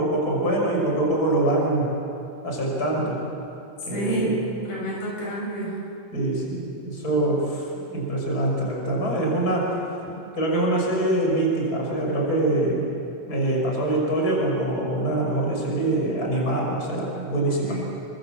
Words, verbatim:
poco bueno y poco a poco lo van aceptando. Sí, eh, tremendo cambio. Sí, sí, eso uf, impresionante, ¿no? Es una, creo que es una serie mítica, o sea, creo que eh, pasó a la historia como una de las mejores series animadas, o sea, buenísima.